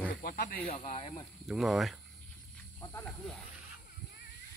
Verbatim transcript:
Quạt tắt đi được à em ơi. Đúng rồi. Quạt tắt là không được.